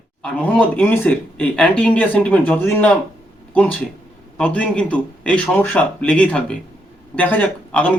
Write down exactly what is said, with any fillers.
আর মোহাম্মদ ইউনিসের এই anti India sentiment যতদিন না কমছে ততদিন কিন্তু এই সমস্যা লেগেই থাকবে। দেখা যাক আগামী